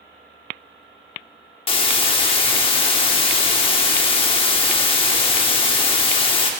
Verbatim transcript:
(no speech)